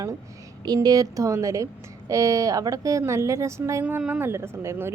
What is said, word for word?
ആണ് എൻ്റെ ഒരു തോന്നൽ. അവിടെയൊക്കെ നല്ല രസമുണ്ടായിരുന്നു പറഞ്ഞാൽ നല്ല രസമുണ്ടായിരുന്നു.